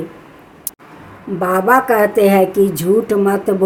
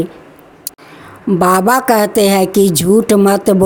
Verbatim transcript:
बाबा कहते हैं कि झूठ मत